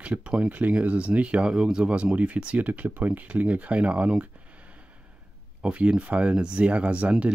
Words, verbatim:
Clip-Point-Klinge ist es nicht, ja, irgend sowas, modifizierte Clip-Point-Klinge, keine Ahnung. Auf jeden Fall eine sehr rasante